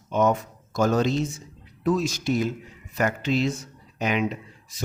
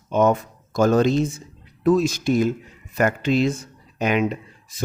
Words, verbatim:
of calories to steel factories and